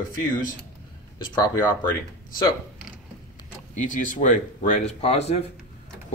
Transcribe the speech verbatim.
the fuse is properly operating. So, easiest way, red is positive,